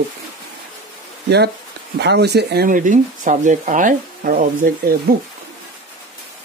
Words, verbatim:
ইয়াত ভাৰ্ব হৈছে am reading, subject I আৰু object a book.